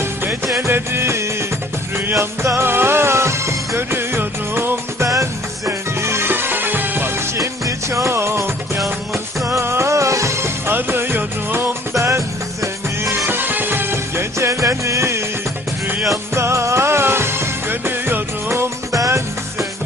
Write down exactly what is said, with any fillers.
Geceleri rüyamda görüyorum ben seni. Bak şimdi çok yalnızım, arıyorum ben seni. Geceleri rüyamda görüyorum ben seni.